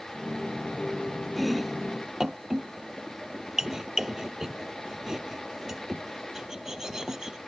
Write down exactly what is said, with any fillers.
(no speech)